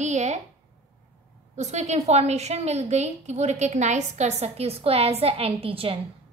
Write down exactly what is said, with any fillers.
है उसको एक इंफॉर्मेशन मिल गई कि वो रिकग्नाइज कर सके उसको एज अ एंटीजन।